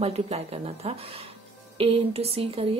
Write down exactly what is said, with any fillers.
Multiply करना था। ए into सी करिए